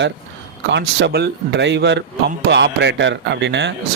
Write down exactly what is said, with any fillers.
constable, driver, pump operator அப்படின்னு